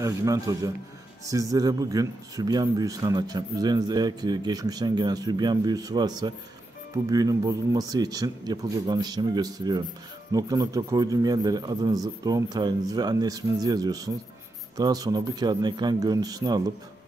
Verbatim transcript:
Ercüment Hoca, sizlere bugün sübyan büyüsünü anlatacağım. Üzerinizde eğer ki geçmişten gelen sübyan büyüsü varsa bu büyünün bozulması için yapılacak olan işlemi gösteriyorum. Nokta nokta koyduğum yerlere adınızı, doğum tarihinizi ve anne isminizi yazıyorsunuz. Daha sonra bu kağıdın ekran görüntüsünü alıp